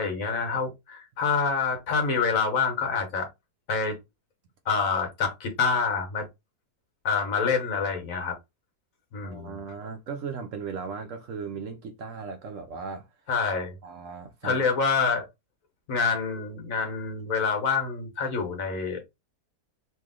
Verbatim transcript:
อย่างเงี้ยนะถ้าถ้าถ้ามีเวลาว่างก็อาจจะไปเอ่อจับกีตาร์มาอ่ามาเล่นอะไรอย่างเงี้ยครับ อือ๋อม ก็คือทำเป็นเวลาว่างก็คือมีเล่นกีตาร์แล้วก็แบบว่าใช่อ่าฟัเขางเรียกว่างานงานเวลาว่างถ้าอยู่ใน